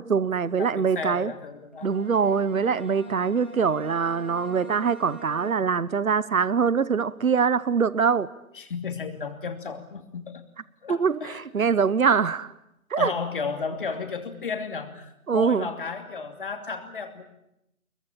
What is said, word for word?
dùng này với lại Đăng ký mấy xe cái các thứ. đúng rồi, với lại mấy cái như kiểu là nó người ta hay quảng cáo là làm cho da sáng hơn các thứ nọ kia là không được đâu. Thành giống kem trộn. Nghe giống nhở? Ờ, kiểu giống kiểu như kiểu thuốc tiên ấy nhỉ? Bôi Ừ, vào cái kiểu da trắng đẹp.